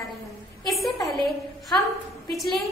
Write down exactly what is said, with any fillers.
इससे पहले हम पिछले